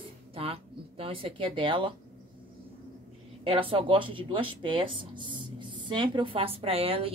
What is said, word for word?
tá? Então, esse aqui é dela. Ela só gosta de duas peças. Sempre eu faço pra ela